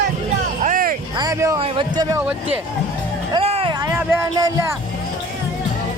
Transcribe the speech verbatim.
અહીંયા બે વચ્ચે બે વચ્ચે અરે અહીંયા બે ને લ્યા